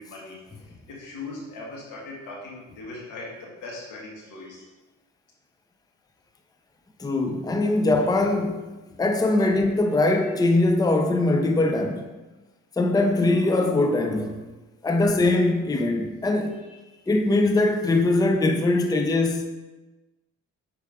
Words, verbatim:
money. If shoes ever started talking, they will write the best wedding stories. True. And in Japan, at some weddings, the bride changes the outfit multiple times, sometimes three or four times at the same event. And it means that represent different stages